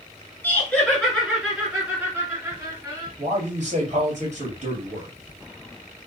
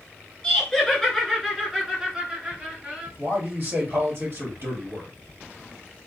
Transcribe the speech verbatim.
Why do you say politics are a dirty word?